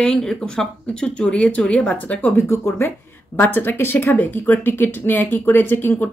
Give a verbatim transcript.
এরকম সব কিছু চড়িয়ে চড়িয়ে বাচ্চাটাকে অভিজ্ঞ করবে, বাচ্চাটাকে শেখাবে কি করে টিকিট নেয়, কি করে চেকিং করতে